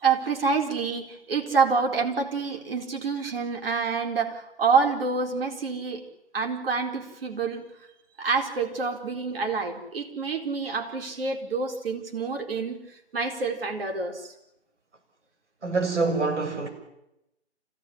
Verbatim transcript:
Uh, precisely, it's about empathy, institution, and all those messy, unquantifiable aspects of being alive. It made me appreciate those things more in myself and others. And that's so wonderful.